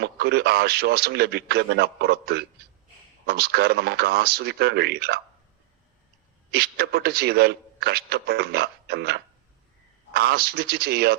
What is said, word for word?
നമുക്കൊരു ആശ്വാസം ലഭിക്കുക എന്നതിനപ്പുറത്ത് നമസ്കാരം നമുക്ക് ആസ്വദിക്കാൻ കഴിയില്ല. ഇഷ്ടപ്പെട്ട് ചെയ്താൽ കഷ്ടപ്പെടണ്ട എന്നാണ്. ആസ്വദിച്ച് ചെയ്യാത്ത